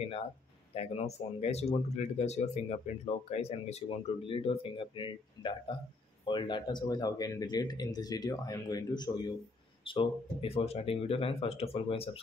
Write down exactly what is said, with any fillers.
in our Techno phone. Guys, you want to delete guys your fingerprint lock guys, and guys you want to delete your fingerprint data, all data. So guys, how can you delete? In this video I am going to show you. So before starting video guys, first of all go and subscribe